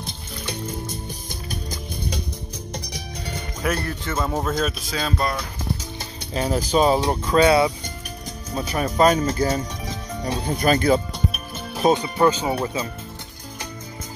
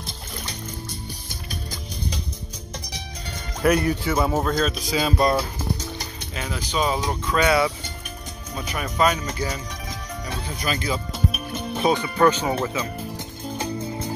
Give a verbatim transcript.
Hey YouTube, I'm over here at the sandbar and I saw a little crab. I'm going to try and find him again and we're going to try and get up close and personal with him.